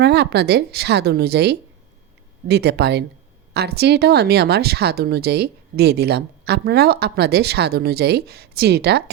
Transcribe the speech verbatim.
আপনারা আপনাদের স্বাদ অনুযায়ী দিতে পারেন। আর চিনিটাও আমি আমার স্বাদ অনুযায়ী দিয়ে দিলাম। আপনারাও আপনাদের স্বাদ অনুযায়ী চিনিটা